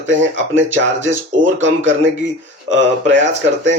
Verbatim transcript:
हैं, अपने चार्जेस और कम करने की प्रयास करते हैं।